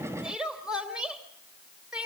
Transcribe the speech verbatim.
They don't love me.